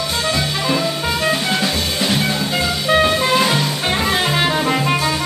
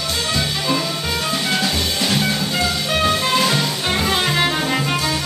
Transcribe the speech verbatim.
(no speech)